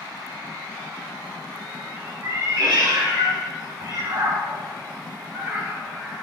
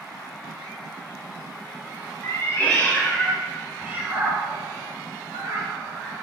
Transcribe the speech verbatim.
(no speech)